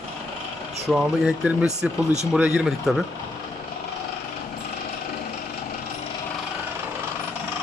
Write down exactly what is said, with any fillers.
Şu anda ineklerin besisi yapıldığı için buraya girmedik tabi.